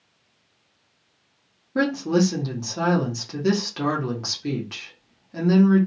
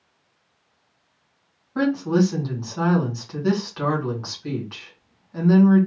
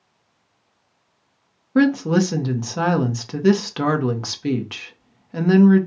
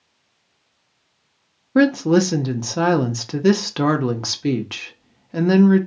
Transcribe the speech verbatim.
Fritz listened in silence to this startling speech, and then returned.